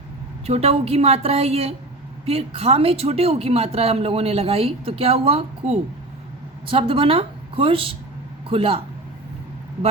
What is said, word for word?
छोटा ऊ की मात्रा है ये। फिर खा में छोटे ऊ की मात्रा हम लोगों ने लगाई तो क्या हुआ, खू। शब्द बना खुश खुला।